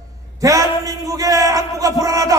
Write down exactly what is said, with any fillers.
대한민국의 안보가 불안하다.